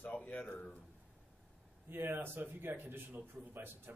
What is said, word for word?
out yet, or? Yeah, so if you got conditional approval by September